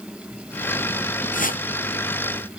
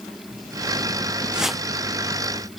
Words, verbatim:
(no speech)